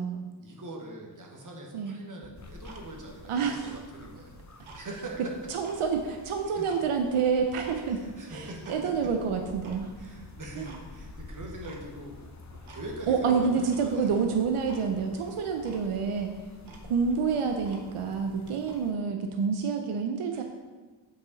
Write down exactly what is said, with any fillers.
이거를 양산에서 네. 팔면 해독을 벌잖아요. 아. 그 청소년, 청소년들한테 팔면 떼돈을 벌 것 같은데요. 네. 그런 생각이 들고. 어, 아니 근데 진짜 그거 너무 좋은 아이디어인데요. 청소년들은 왜 공부해야 되니까 그 게임을 이렇게 동시에 하기가 힘들잖아요.